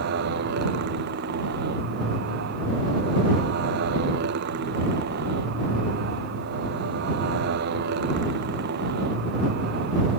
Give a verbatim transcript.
(no speech)